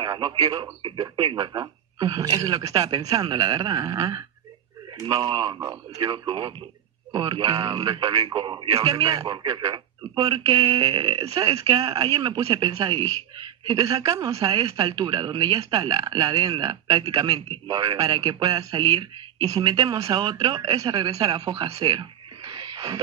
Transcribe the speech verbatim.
No quiero que te abstengas, ¿ah? ¿eh? Eso es lo que estaba pensando, la verdad. ¿eh? No, no, quiero tu voto. Porque... Ya hablé también con, ya hablé también mira, con el jefe, ¿eh? Porque, ¿sabes qué? Ayer me puse a pensar y dije, si te sacamos a esta altura, donde ya está la, la adenda prácticamente, la adenda, para que puedas salir, y si metemos a otro, es a regresar a foja cero.